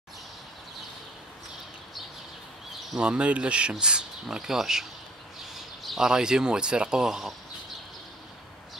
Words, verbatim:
المهم إلا الشمس مكاش راهي تموت فرقوها.